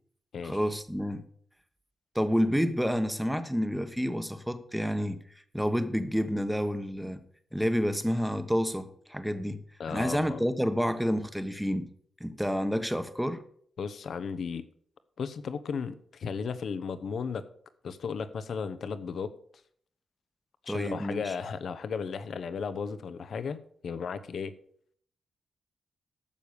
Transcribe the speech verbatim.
مم. خلاص تمام. طب والبيض بقى، انا سمعت ان بيبقى فيه وصفات يعني، لو بيض بالجبنة ده وال... اللي هي بيبقى اسمها طاسة الحاجات دي. انا عايز اعمل اه، تلاتة اربعة كده مختلفين، انت عندكش افكار؟ بص عندي. بص انت ممكن تخلينا في المضمون انك تسلق لك مثلا ثلاث بيضات، عشان لو طيب حاجة ماشي. لو حاجة من اللي احنا هنعملها باظت ولا حاجة يبقى معاك ايه.